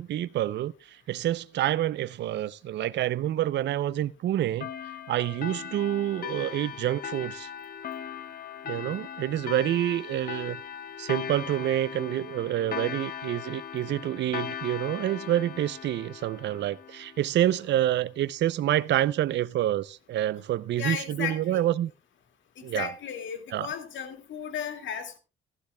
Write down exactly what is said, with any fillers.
people, it saves time and effort. Like I remember when I was in Pune, I used to uh, eat junk foods. You know, it is very uh, simple to make and uh, uh, very easy easy to eat. You know, and it's very tasty. Sometimes, like it saves uh, it saves my times and efforts. And for busy Yeah, schedule, you know, I exactly. wasn't. Yeah, Exactly. yeah, Because junk food uh, has